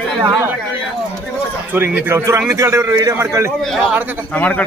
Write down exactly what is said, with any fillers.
ಚೂರಿಂಗ್ ನಿಂತ್ಕೊಳ್ಳಿ ಚೂರು ಹಂಗೆ ನಿಂತ್ಕೊಳ್ಳಿ वीडियो ಮಾಡ್ಕೊಳ್ಳಿ ಮಾಡ್ಕೊಳ್ಳಿ